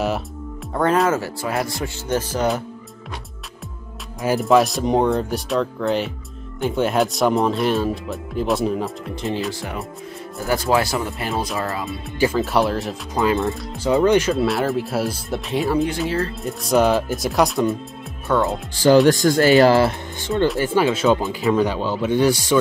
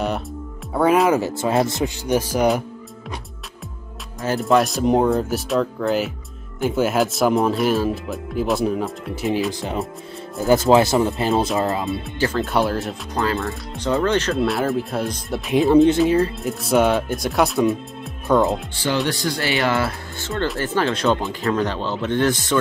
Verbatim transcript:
uh, I ran out of it, so I had to switch to this, uh, I had to buy some more of this dark gray. Thankfully I had some on hand, but it wasn't enough to continue, so uh, that's why some of the panels are um, different colors of primer. So it really shouldn't matter because the paint I'm using here, it's, uh, it's a custom pearl. So this is a uh, sort of, it's not going to show up on camera that well, but it is sort